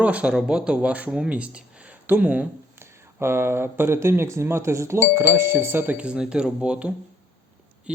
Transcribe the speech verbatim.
хороша робота у вашому місті. Тому перед тим, як знімати житло, краще все-таки знайти роботу